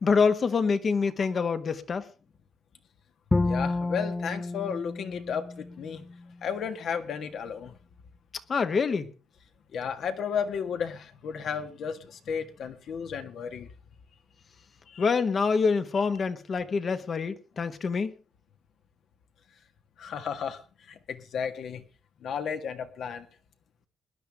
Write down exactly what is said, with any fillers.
but also for making me think about this stuff. Yeah, well, thanks for looking it up with me. I wouldn't have done it alone. Ah, really? Yeah, I probably would would have just stayed confused and worried. Well, now you're informed and slightly less worried, thanks to me. Exactly. Knowledge and a plan.